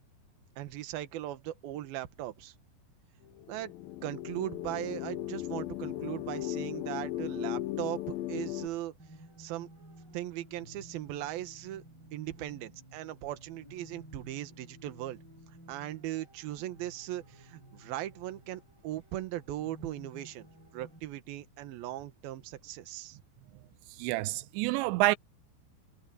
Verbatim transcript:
and recycle of the old laptops. That conclude by I just want to conclude by saying that a laptop is uh, something we can say symbolize uh, independence and opportunities in today's digital world, and uh, choosing this uh, right one can open the door to innovation, productivity, and long term success. Yes, you know, by